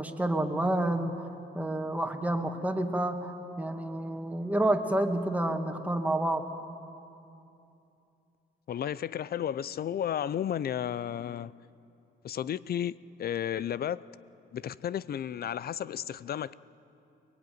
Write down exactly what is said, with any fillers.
أشكال وألوان آه، وأحجام مختلفة. يعني إيه رأيك تساعدني كده نختار مع بعض؟ والله فكرة حلوة، بس هو عموما يا صديقي، آه، اللابات بتختلف من على حسب استخدامك